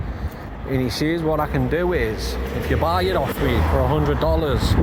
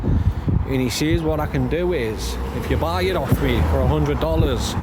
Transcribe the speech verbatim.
And he says what I can do is, if you buy it off me for a hundred dollars,